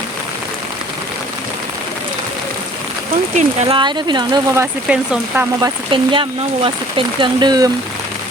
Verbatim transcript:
ต้องกินกระไรด้วยพี่น้องเด้อบ่ว่าสิเป็นสมตำบ่ว่าสิเป็นย่ำเนาะบ่ว่าสิเป็นเครื่องดื่ม